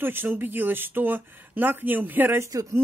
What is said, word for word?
точно убедилась, что на окне у меня растет